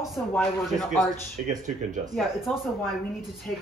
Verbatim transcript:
Also why we're going to arch. It gets too congested. Yeah, it's also why we need to take